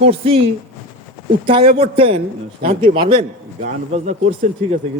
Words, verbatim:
করছি উৎসাহে পড়তেন, এখন কি মারবেন? গান বাজনা করছেন ঠিক আছে।